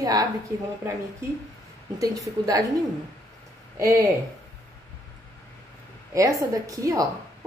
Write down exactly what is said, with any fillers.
abre, que rola pra mim aqui, não tem dificuldade nenhuma. É, essa daqui, ó,